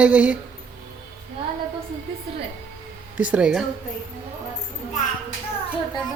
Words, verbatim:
आहे का हे? तिसरं आहे का?